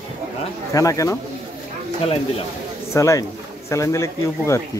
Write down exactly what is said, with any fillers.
ফেনা কেন? স্যালাইন দিলাম। স্যালাইন স্যালাইন দিলে কি উপকার কি?